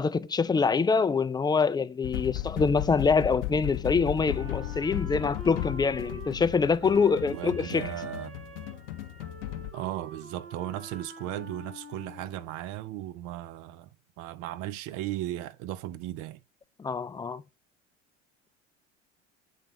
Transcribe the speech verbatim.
قصدك اكتشاف اللعيبه وان هو يعني يستخدم مثلا لاعب او اثنين للفريق هم يبقوا مؤثرين زي ما كلوب كان بيعمل. يعني انت شايف ان ده كله كلوب افكت؟ اه بالظبط، هو نفس السكواد ونفس كل حاجه معاه، وما ما, ما عملش اي اضافه جديده يعني. اه اه